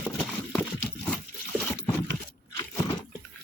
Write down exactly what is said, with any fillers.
(no speech)